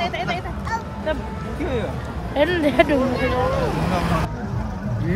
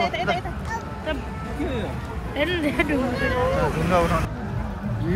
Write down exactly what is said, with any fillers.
Itu itu itu. Eh, lihat dulu. Enggak,